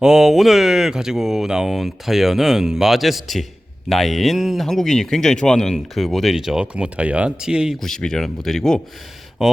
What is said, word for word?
어, 오늘 가지고 나온 타이어는 마제스티 나인, 한국인이 굉장히 좋아하는 그 모델이죠. 금호 타이어 티 에이 구십일이라는 모델이고, 어,